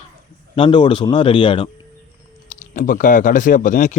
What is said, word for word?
நண்டு ஓடு சொன்னால் ரெடி ஆகிடும். இப்போ க கடைசியாக பார்த்திங்கன்னா